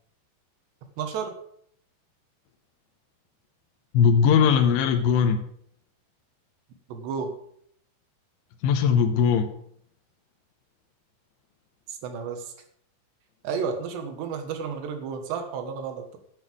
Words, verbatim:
اتناشر. بالجون ولا من غير الجون؟ بالجو. اتناشر بالجون. استنى بس. ايوه اتناشر بالجون و11 من غير الجون، صح ولا انا غلط؟